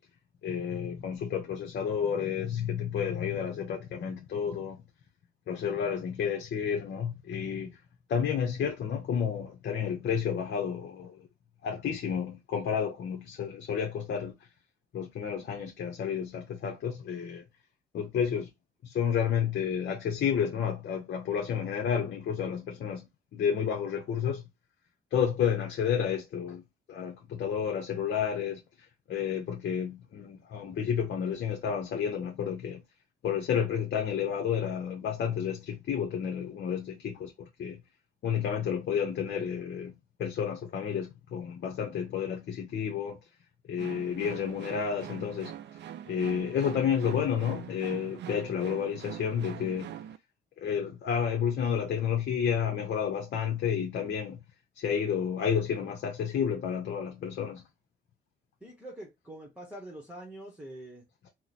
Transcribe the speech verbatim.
eh, con superprocesadores que te pueden ayudar a hacer prácticamente todo. Los celulares ni qué decir, ¿no? Y también es cierto, ¿no? Como también el precio ha bajado hartísimo comparado con lo que se- solía costar los primeros años que han salido estos artefactos. Eh, los precios son realmente accesibles, ¿no? A, a la población en general, incluso a las personas de muy bajos recursos. Todos pueden acceder a esto, a computadoras, celulares, eh, porque mm, a un principio cuando recién estaban saliendo, me acuerdo que por ser el precio tan elevado era bastante restrictivo tener uno de estos equipos, porque únicamente lo podían tener eh, personas o familias con bastante poder adquisitivo, eh, bien remuneradas. Entonces, eh, eso también es lo bueno, ¿no? Eh, que ha hecho la globalización, de que eh, ha evolucionado la tecnología, ha mejorado bastante y también se ha ido, ha ido siendo más accesible para todas las personas. Sí, creo que con el pasar de los años, eh,